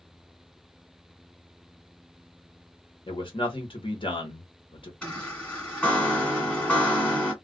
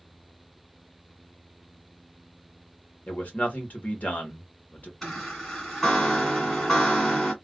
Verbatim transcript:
There was nothing to be done but to